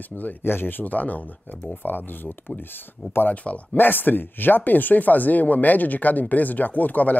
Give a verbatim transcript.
Aí. E a gente não tá não, né? É bom falar dos outros por isso. Vou parar de falar. Mestre, já pensou em fazer uma média de cada empresa de acordo com a avaliação